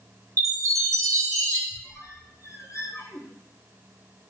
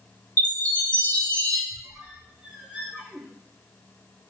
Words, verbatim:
(no speech)